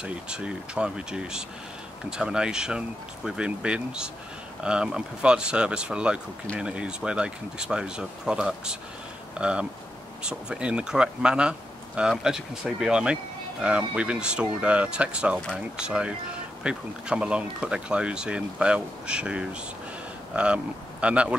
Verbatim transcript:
to try and reduce contamination within bins um, and provide a service for local communities where they can dispose of products um, sort of in the correct manner. Um, as you can see behind me, um, we've installed a textile bank, so people can come along, put their clothes in, belt, shoes, um, and that will